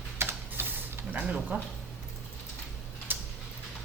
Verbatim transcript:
당겨놓을까?